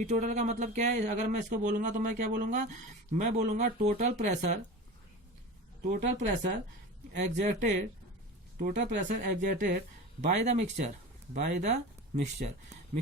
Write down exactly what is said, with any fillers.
Total का मतलब क्या है, अगर मैं इसको बोलूंगा तो मैं क्या बोलूंगा, मैं बोलूंगा total pressure, total pressure exerted, total pressure exerted by the mixture, by the mixture.